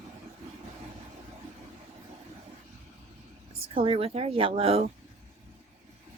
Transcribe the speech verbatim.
Let's color with our yellow.